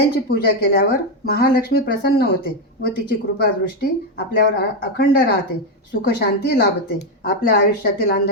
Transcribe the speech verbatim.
त्यांची पूजा केल्यावर महालक्ष्मी प्रसन्न होते व तिची कृपादृष्टी आपल्यावर अखंड राहते, सुख शांती लाभते. आपल्या आयुष्यातील अंध